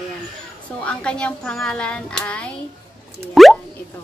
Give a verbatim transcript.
Ayan. So, ang kanyang pangalan ay, ayan, ito.